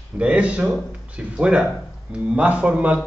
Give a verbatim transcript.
De hecho, si fuera más formal